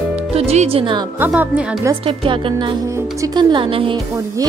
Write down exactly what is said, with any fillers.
तो जी जनाब, अब आपने अगला स्टेप क्या करना है, चिकन लाना है और ये